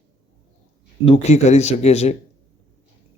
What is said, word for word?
દુઃખી કરી શકે છે.